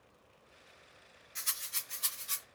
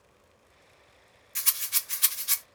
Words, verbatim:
(no speech)